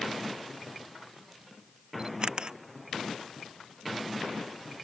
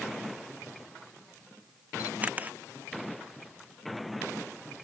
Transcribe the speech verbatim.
(no speech)